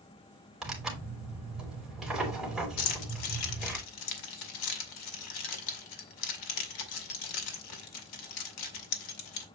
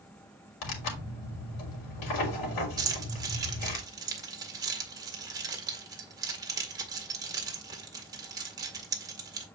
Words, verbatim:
(no speech)